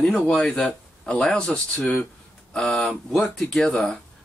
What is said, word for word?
in a way that allows us to um, work together